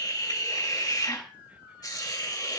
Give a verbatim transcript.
(no speech)